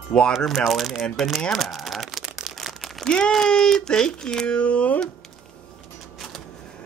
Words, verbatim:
watermelon, and banana. Yay! Thank you!